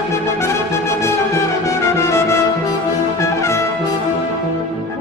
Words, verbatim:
(no speech)